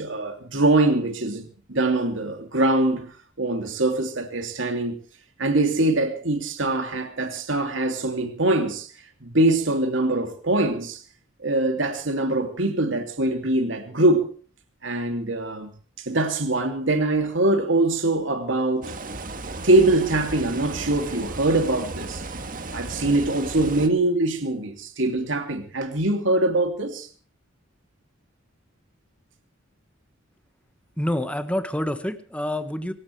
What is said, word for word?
uh, drawing which is done on the ground or on the surface that they're standing, and they say that each star ha- that star has so many points. Based on the number of points, uh, that's the number of people that's going to be in that group. And uh, that's one. Then I heard also about table tapping. I'm not sure if you heard about this. I've seen it also in many English movies. Table tapping, have you heard about this? No, I've not heard of it. Uh, would you